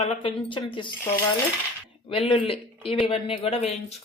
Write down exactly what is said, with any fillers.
అలా కొంచెం తీసుకోవాలి. వెల్లుల్లి ఇవి ఇవన్నీ కూడా వేయించుకో